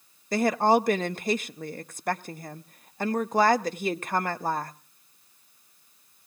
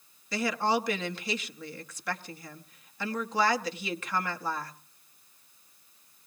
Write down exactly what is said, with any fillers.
They had all been impatiently expecting him, and were glad that he had come at last.